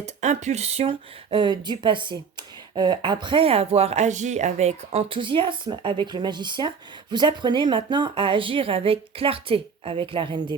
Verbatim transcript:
impulsion euh, du passé. Euh, après avoir agi avec enthousiasme avec le magicien, vous apprenez maintenant à agir avec clarté avec la Reine d'Épée.